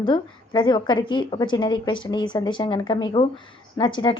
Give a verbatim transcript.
ముందు ప్రతి ఒక్కరికి ఒక చిన్న రిక్వెస్ట్ అండి. ఈ సందేశం కనుక మీకు నచ్చినట్లు